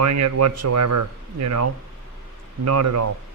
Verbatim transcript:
it whatsoever, you know, not at all.